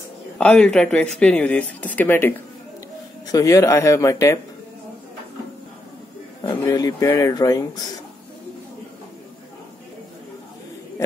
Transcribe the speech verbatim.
I will try to explain you this the schematic. So here I have my tab. I'm really bad at drawings.